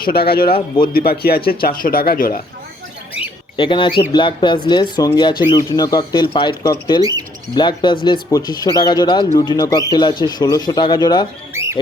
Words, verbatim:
চারশো টাকা জোড়া। বদ্রি পাখি আছে চারশো টাকা জোড়া। এখানে আছে ব্ল্যাক প্যাজলেস, সঙ্গে আছে lutino cocktail, pint cocktail. Black প্যাজলেস পঁচিশশো টাকা জোড়া, লুটিনো ককটেল আছে ষোলোশো টাকা জোড়া।